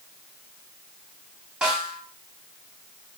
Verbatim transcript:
(no speech)